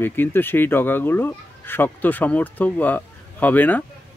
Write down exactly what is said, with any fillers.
কিন্তু সেই ডগাগুলো শক্ত সমর্থ বা হবে না,